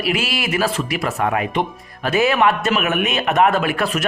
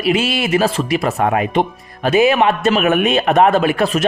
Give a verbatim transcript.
ಇಡೀ ದಿನ ಸುದ್ದಿ ಪ್ರಸಾರ ಆಯಿತು. ಅದೇ ಮಾಧ್ಯಮಗಳಲ್ಲಿ ಅದಾದ ಬಳಿಕ ಸುಜಾ